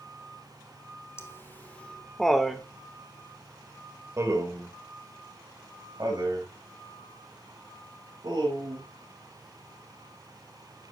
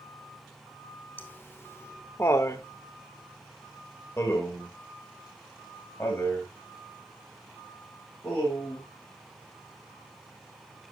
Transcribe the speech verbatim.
Hi. Hello. Hi there. Hello.